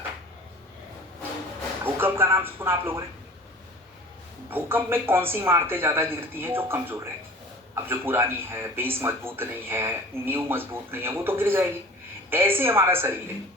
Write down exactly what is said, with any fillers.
भूकंप का नाम सुना आप लोगों ने? भूकंप में कौन सी इमारतें ज्यादा गिरती हैं? जो कमजोर रहेगी। अब जो पुरानी है, बेस मजबूत नहीं है, नींव मजबूत नहीं है, वो तो गिर जाएगी। ऐसे हमारा शरीर है,